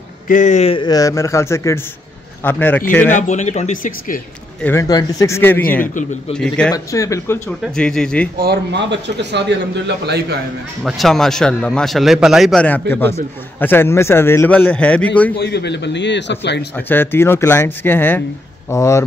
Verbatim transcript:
के मेरे ख्याल से किड्स आपने रखे हुए हैं। आप बोलेंगे छब्बीस के, इवन छब्बीस के भी हैं। बिल्कुल बिल्कुल ठीक है, बच्चे हैं बिल्कुल छोटे। जी जी जी। और माँ बच्चों के साथ ही अल्हम्दुलिल्लाह पलाई पे आए हैं। अच्छा माशाल्लाह माशाल्लाह, पलाई पर हैं आपके पास। अच्छा, इनमें से अवेलेबल है भी कोई? कोई भी अवेलेबल नहीं है, ये सब क्लाइंट्स। अच्छा, तीनों क्लाइंट्स के हैं। और